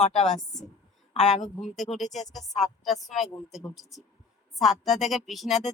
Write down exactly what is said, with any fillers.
নটা বাজছে। আর আমি ঘুম থেকে উঠেছি আজকে সাতটার সময় ঘুম থেকে উঠেছি। সাতটা থেকে বিছানাতে